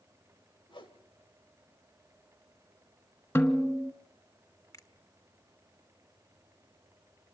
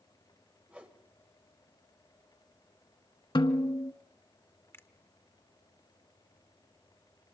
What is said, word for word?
(no speech)